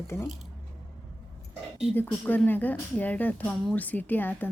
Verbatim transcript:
ಇದು ಕುಕ್ಕರ್ನಾಗ ಎರಡು ಅಥವಾ ಮೂರು ಸೀಟಿ ಆತಂದ್ರೆ